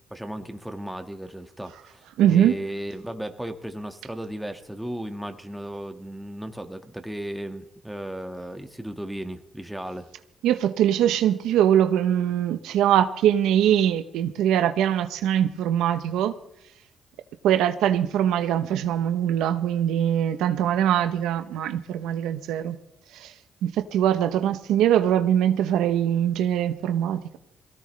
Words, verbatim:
Facciamo anche informatica in realtà. Mhm. E vabbè, poi ho preso una strada diversa. Tu immagino, non so da, da che eh, istituto vieni, liceale. Io ho fatto il liceo scientifico, quello che mm, si chiama P N I, che in teoria era Piano Nazionale Informatico, e poi in realtà di informatica non facevamo nulla, quindi tanta matematica, ma informatica zero. Infatti, guarda, tornassi indietro probabilmente farei ingegneria informatica.